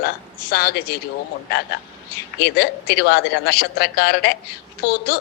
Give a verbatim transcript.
സാഹചര്യവും ഉണ്ടാകാം. ഇത് തിരുവാതിര നക്ഷത്രക്കാരുടെ പൊതു